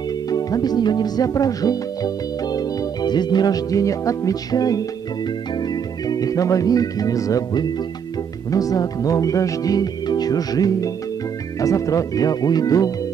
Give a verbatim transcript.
нам без нее нельзя прожить. Здесь дни рождения отмечают, их нам вовеки не забыть. Вновь за окном дожди чужие, а завтра я уйду